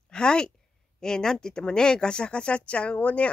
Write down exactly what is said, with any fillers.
はい。えー、なんて言ってもね、ガサガサちゃんをね、